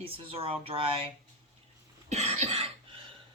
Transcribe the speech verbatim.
pieces are all dry.